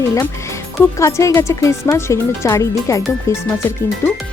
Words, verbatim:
নিলাম। খুব কাছেই গেছে ক্রিসমাস, সেই জন্য চারিদিকে একদম ক্রিসমাসের কিন্তু